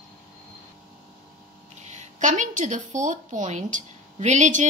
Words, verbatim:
Coming to the fourth point, religion